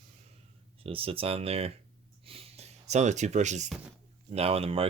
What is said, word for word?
So it sits on there. Some of the toothbrushes now in the market